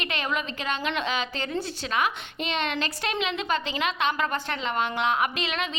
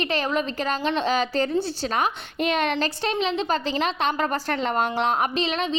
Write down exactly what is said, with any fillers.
கிட்ட எவ்வளோ விற்கிறாங்கன்னு தெரிஞ்சிச்சுன்னா நெக்ஸ்ட் டைம்லேருந்து பார்த்தீங்கன்னா தாம்பரம் பஸ் ஸ்டாண்டில் வாங்கலாம். அப்படி இல்லைன்னா